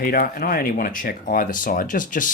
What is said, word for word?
heater, and I only want to check either side, just, just